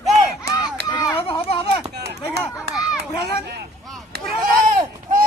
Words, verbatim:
देखा देखा देखा